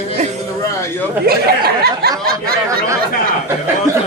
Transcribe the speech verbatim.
hands in the ride, yo.